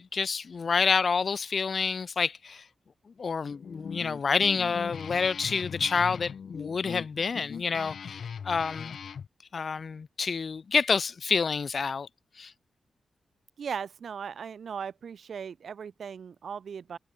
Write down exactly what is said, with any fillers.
just write out all those feelings, like, or you know, writing a letter to the child that would have been, you know, um, um, to get those feelings out. Yes, no, I I no, I appreciate everything, all the advice